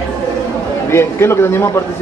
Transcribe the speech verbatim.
Bien, ¿qué es lo que te animó a participar?